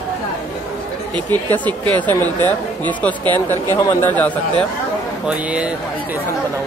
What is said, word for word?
Ticket के सिक्के ऐसे मिलते हैं जिसको स्कैन करके हम अंदर जा सकते हैं। और ये स्टेशन बना हुआ